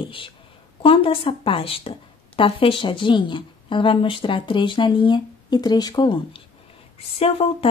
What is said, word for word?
Quando essa pasta está fechadinha, ela vai mostrar três na linha e três colunas. Se eu voltar